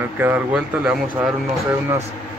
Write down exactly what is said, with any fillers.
Hay que dar vuelta, le vamos a dar, no sé, unas